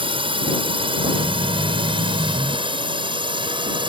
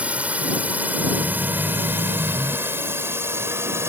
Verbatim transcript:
(no speech)